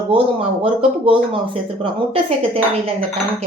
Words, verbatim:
கோதுமை மாவு ஒரு கப்பு கோதுமை மாவு சேர்த்துக்கிறோம். முட்டை சேர்க்க தேவையில்லை இந்த டானிக்கு.